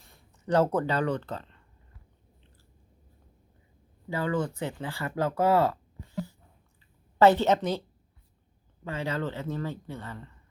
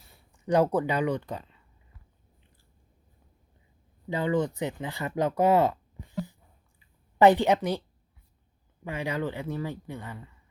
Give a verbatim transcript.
เรากดดาวน์โหลดก่อนดาวน์โหลดเสร็จนะครับเราก็ไปที่แอปนี้ไปดาวน์โหลดแอปนี้มาอีกหนึ่งอัน